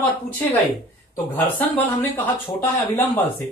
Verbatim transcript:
बात पूछेगा ये। तो घर्षण बल हमने कहा छोटा है अभिलंब बल से,